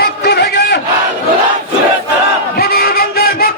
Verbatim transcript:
পক্ষ থেকে